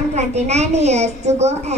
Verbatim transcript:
twenty-nine years to go